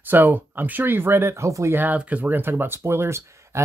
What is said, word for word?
So I'm sure you've read it. Hopefully you have, because we're going to talk about spoilers.